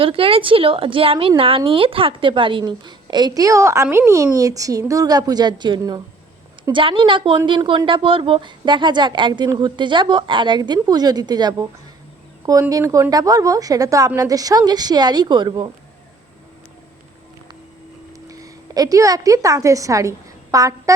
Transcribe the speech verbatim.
জোর কেড়েছিল যে আমি না নিয়ে থাকতে পারিনি। এইটিও আমি নিয়ে নিয়েছি দুর্গা পূজার জন্য। জানি না কোন দিন কোনটা পরবো, দেখা যাক। একদিন ঘুরতে যাব আর একদিন পুজো দিতে যাব। কোন দিন কোনটা পরবো সেটা তো আপনাদের সঙ্গে শেয়ারই করব। এটিও একটি তাঁতের শাড়ি, পাটটা